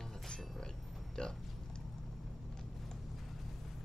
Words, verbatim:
That's a red duck.